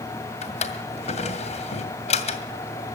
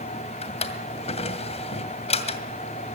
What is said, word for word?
(no speech)